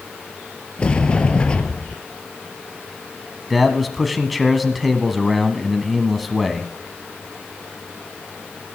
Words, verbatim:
Dad was pushing chairs and tables around in an aimless way.